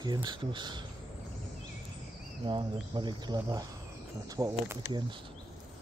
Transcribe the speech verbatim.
against us. Yeah, they're very clever to throttle up against.